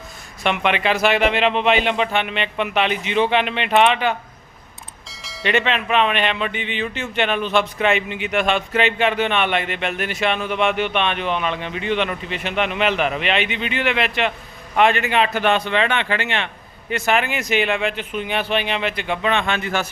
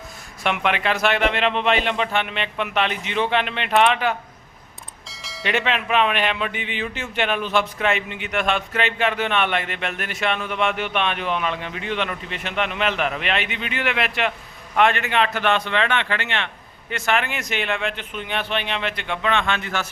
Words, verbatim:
संपर्क कर सकता। मेरा मोबाइल नंबर अठानवे एक पंताली जीरो इक्यानवे अठाहठ। ਜਿਹੜੇ ਭੈਣ ਭਰਾਵਾਂ ਨੇ hammer T V YouTube channel ਨੂੰ सबसक्राइब नहीं किया सबसक्राइब कर दो, नाल लगते बैल के निशान ਨੂੰ दबा ਦਿਓ ਤਾਂ ਜੋ ਆਉਣ ਵਾਲੀਆਂ ਵੀਡੀਓ ਦਾ ਨੋਟੀਫਿਕੇਸ਼ਨ ਤੁਹਾਨੂੰ ਮਿਲਦਾ ਰਹੇ। ਅੱਜ ਦੀ ਵੀਡੀਓ ਦੇ ਵਿੱਚ ਆ ਜਿਹੜੀਆਂ ਅੱਠ दस ਵਹਿੜਾਂ ਖੜੀਆਂ ਇਹ ਸਾਰੀਆਂ ਹੀ ਸੇਲ ਆ ਵਿੱਚ ਸੂਈਆਂ ਸਵਾਈਆਂ ਵਿੱਚ ਗੱਭਣਾ। ਹਾਂਜੀ।